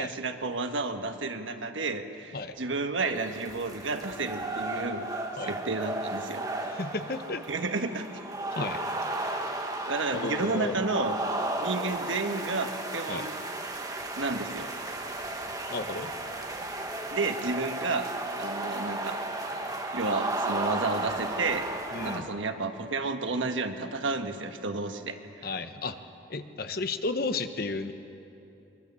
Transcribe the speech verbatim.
しらこう技を出せる中で、はい、自分はエナジーボールが出せるっていう設定だったんですよ。はい、だから世の中の人間全員がポケモンなんですよ。なるほど。で自分があのなんか要はその技を出せて、うん、なんかそのやっぱポケモンと同じように戦うんですよ、人同士で。はい。あ、え、それ人同士っていう